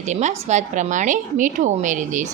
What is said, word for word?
તેમાં સ્વાદ પ્રમાણે મીઠું ઉમેરી દઈશું.